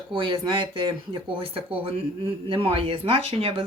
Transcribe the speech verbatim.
такої, знаєте, якогось такого немає значення